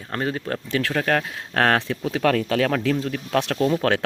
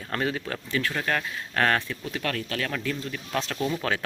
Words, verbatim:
আমি যদি তিনশো টাকা সেভ করতে পারি তাহলে আমার ডিম যদি পাঁচটা কমও পড়ে